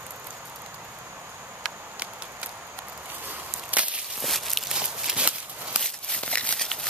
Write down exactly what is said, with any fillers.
(no speech)